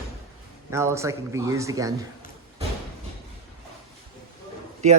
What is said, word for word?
Now it looks like it can be used again.